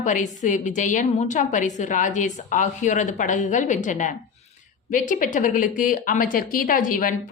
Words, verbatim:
பரிசு விஜயன், மூன்றாம் பரிசு ராஜேஷ் ஆகியோரது படகுகள் வென்றன. வெற்றி பெற்றவர்களுக்கு அமைச்சர் கீதா ஜீவன்